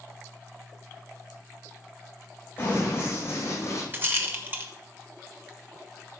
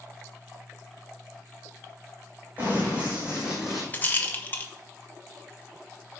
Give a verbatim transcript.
(no speech)